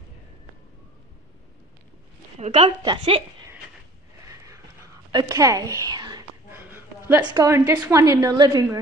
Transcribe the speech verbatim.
There we go, that's it. Okay, let's go in this one in the living room.